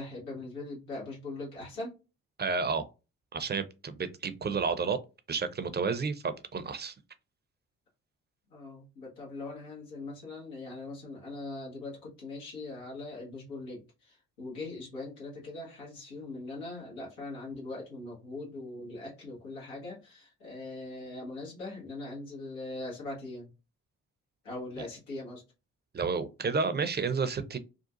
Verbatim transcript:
هيبقى بالنسبه لي بقى بوش بول ليج احسن. اه اه عشان هي بت- بتجيب كل العضلات بشكل متوازي فبتكون احسن. اه ب- طب لو انا هنزل مثلا، يعني مثلا انا دلوقتي كنت ماشي على البوش بول ليج، وجه اسبوعين ثلاثه كده حاسس فيهم ان انا لا فعلا عندي الوقت والمجهود والاكل وكل حاجه آه مناسبه ان انا انزل آه، سبعة ايام او لا ست ايام قصدي. لو كده ماشي انزل ست